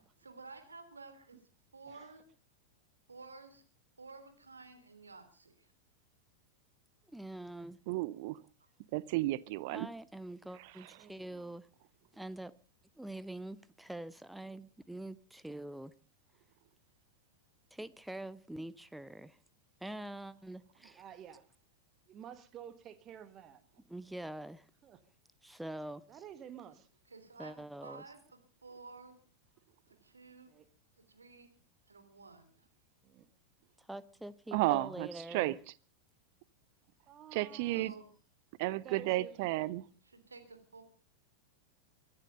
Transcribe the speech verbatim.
So what I have left is four fours, four of a kind, and Yahtzee. And ooh, that's a yucky one. I am going to end up leaving because I need to take care of nature. And uh, yeah, you must go take care of that. Yeah. So that is a must. So five, a four, a two, a three, and a one. Talk to people oh, later. That's straight. Oh. Chat to you. Have a good day, Tan.